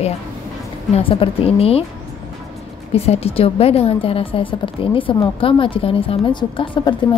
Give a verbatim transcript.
ya. Nah, seperti ini bisa dicoba dengan cara saya seperti ini. Semoga majikan sampean suka seperti